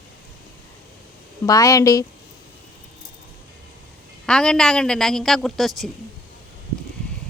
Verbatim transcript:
Bye అండి. ఆగండి ఆగండి నాకు ఇంకా గుర్తొచ్చింది.